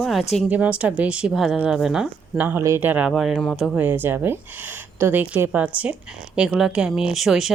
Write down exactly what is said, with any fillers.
আর চিংড়ি মাছটা বেশি ভাজা যাবে না, না হলে এটা রাবারের মতো হয়ে যাবে। তো দেখতে পাচ্ছেন এগুলাকে আমি সরিষা